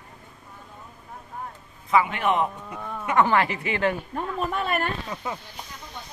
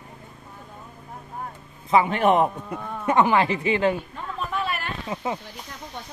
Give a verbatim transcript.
ฟังไม่ออกเอาใหม่อีกทีหนึ่งน้องน้ำมนต์ว่าอะไรนะสวัสดีค่ะ